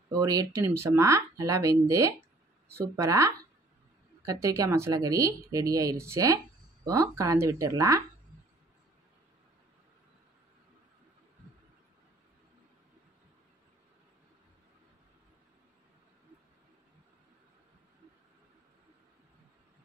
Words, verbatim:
ஒரு எட்டு நிமிஷமாக நல்லா வெந்து சூப்பராக கத்திரிக்காய் மசாலா கறி ரெடி ஆயிடுச்சு. இப்போது கலந்து விட்டுடலாம்.